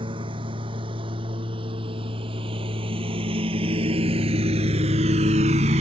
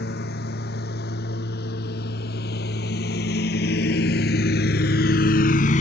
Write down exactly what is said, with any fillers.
(no speech)